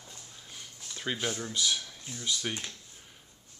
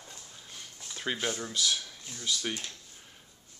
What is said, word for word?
three bedrooms. Here's the